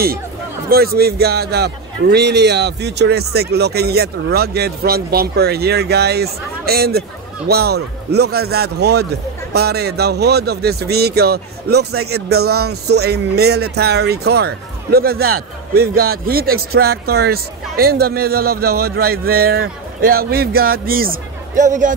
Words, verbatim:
Of course, we've got a really uh, futuristic looking yet rugged front bumper here, guys. And wow, look at that hood. Pare, the hood of this vehicle looks like it belongs to a military car. Look at that. We've got heat extractors in the middle of the hood right there. Yeah, we've got these, yeah, we got